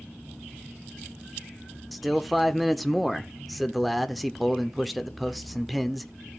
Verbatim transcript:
"Still five minutes more," said the lad as he pulled and pushed at the posts and pins.